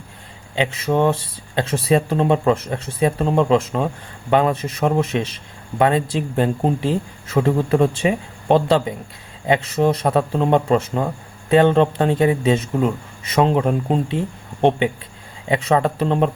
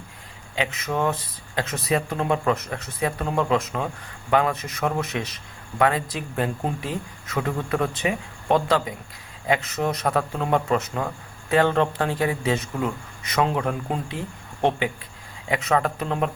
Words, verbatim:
একশো একশো ছিয়াত্তর নম্বর প্রশ্ন একশো ছিয়াত্তর নম্বর প্রশ্ন বাংলাদেশের সর্বশেষ বাণিজ্যিক ব্যাংক কোনটি? সঠিক উত্তর হচ্ছে পদ্মা ব্যাংক। একশো সাতাত্তর নম্বর প্রশ্ন তেল রপ্তানিকারী দেশগুলোর সংগঠন কোনটি? ওপেক। একশো আটাত্তর নম্বর